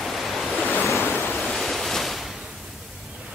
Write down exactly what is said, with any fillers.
(no speech)